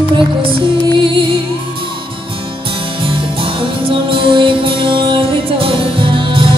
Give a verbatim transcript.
sempre così, tanto lui poi non ritorna.